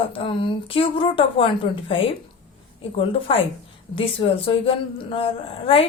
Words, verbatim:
um, cube root of one hundred twenty-five equal to five. This way also you can uh, write.